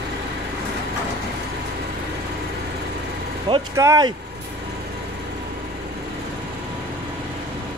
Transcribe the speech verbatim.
Chodź, Kaj!